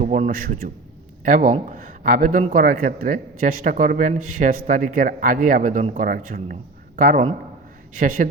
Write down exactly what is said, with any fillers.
সুবর্ণ সুযোগ এবং আবেদন করার ক্ষেত্রে চেষ্টা করবেন শেষ তারিখের আগে আবেদন করার জন্য, কারণ শেষের